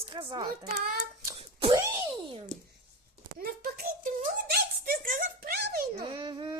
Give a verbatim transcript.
сказати. Ну так. Блін! Навпаки, ти молодець, ти сказав правильно. Угу.